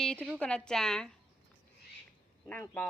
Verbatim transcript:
ทุกๆกันนะจ๊ะนั่งปอ